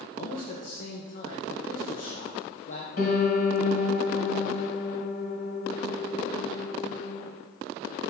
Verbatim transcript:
Almost at the same time, a pistol shot flattened.